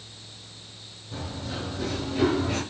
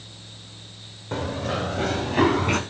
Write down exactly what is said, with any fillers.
(no speech)